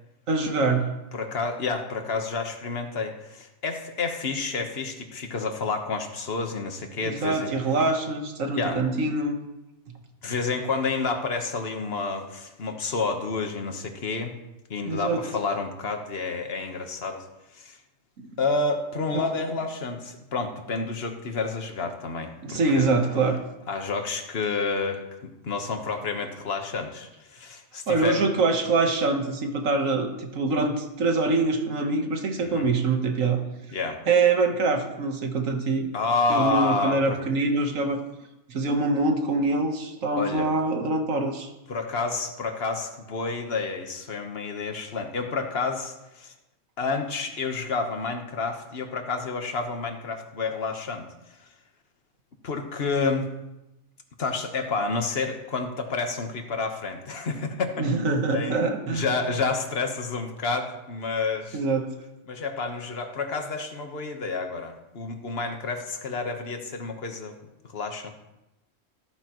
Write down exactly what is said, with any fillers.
a jogar. Por acaso, yeah, por acaso já experimentei. É, é fixe, é fixe, tipo, ficas a falar com as pessoas e não sei o quê. De vez Exato, e em, relaxas, estás no teu yeah, cantinho. de vez em quando ainda aparece ali uma, uma pessoa ou duas e não sei o quê. E ainda dá para Exato. falar um bocado e é, é engraçado. Ah, por um lado é relaxante. Pronto, depende do jogo que estiveres a jogar também. Sim, Porque exato, claro. há jogos que, que não são propriamente relaxantes. Se Olha, um tiver. jogo que eu acho relaxante, assim, para estar uh, tipo, durante três horinhas com amigos, mas tem que ser com amigos, não tem piada. Yeah. É Minecraft, não sei quanto a ti. Eu, quando era Ah, pequenino, eu jogava, fazia uma mundo com eles, estávamos olha, lá durante horas. por acaso, por acaso, que boa ideia. Isso foi uma ideia excelente. Eu, por acaso, antes eu jogava Minecraft e eu, por acaso, eu achava o Minecraft bem relaxante. Porque, estás, epá, a não ser quando te aparece um creeper à frente. Aí já, já stressas um bocado, mas, Exato. mas é pá, no geral, por acaso deste uma boa ideia agora. O, o Minecraft se calhar haveria de ser uma coisa relaxa.